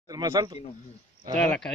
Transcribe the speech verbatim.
El más alto. Toda la cadena.